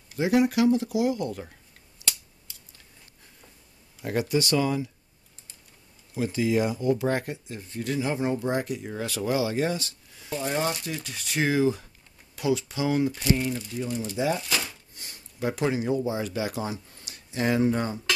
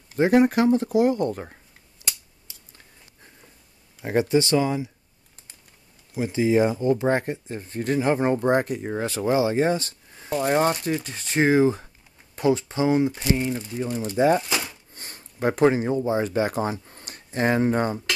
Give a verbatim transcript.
they're going to come with a coil holder. I got this on with the uh, old bracket. If you didn't have an old bracket, you're S O L, I guess. Well, I opted to postpone the pain of dealing with that by putting the old wires back on. And um,